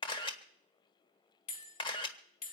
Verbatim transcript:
(no speech)